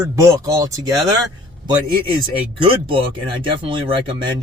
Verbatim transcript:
book altogether, but it is a good book, and I definitely recommend it.